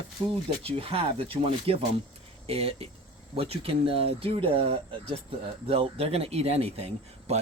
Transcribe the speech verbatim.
food that you have that you want to give them, it, it, what you can uh, do to uh, just uh, they'll they're gonna eat anything, but